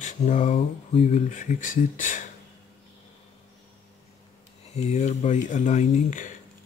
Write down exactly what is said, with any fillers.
Now we will fix it here by aligning